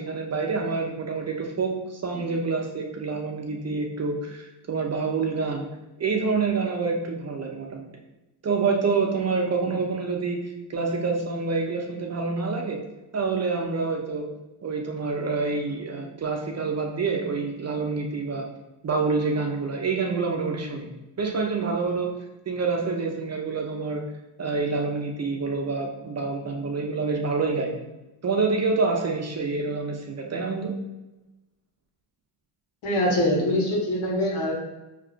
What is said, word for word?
এখানের বাইরে আমার মোটামুটি একটু ফোক সং যেগুলো আছে, একটু লালন গীতি, একটু তোমার বাউল গান, এই ধরনের গান আবার একটু ভালো লাগে মোটামুটি। তো হয়তো তোমার কখনো কখনো যদি ক্লাসিক্যাল সং বা এগুলো শুনতে ভালো না লাগে, তাহলে আমরা হয়তো ওই তোমার আহ, এই ক্লাসিক্যাল বাদ দিয়ে ওই লালন গীতি বা বাউল যে গানগুলা, এই গানগুলো মোটামুটি শুনি। বেশ কয়েকজন ভালো ভালো সিঙ্গার আছে, যে সিঙ্গার গুলা তোমার আহ, এই লালন গীতি বলো বা বাউল গান বলো, এগুলা বেশ ভালোই গায়। তোমাদের ওদিকেও তো আছে নিশ্চয়ই এই ধরনের সিঙ্গার, তাই না বন্ধু? হ্যাঁ আছে, তুমি নিশ্চয়ই চিনে থাকবে।